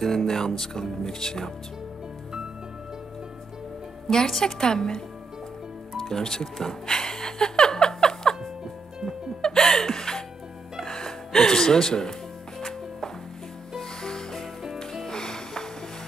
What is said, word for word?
Seninle yalnız kalabilmek için yaptım. Gerçekten mi? Gerçekten. Otursana şöyle.